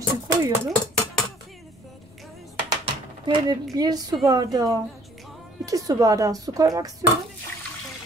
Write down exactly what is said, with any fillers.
Şimdi koyuyorum. Böyle bir su bardağı, iki su bardağı su koymak istiyorum.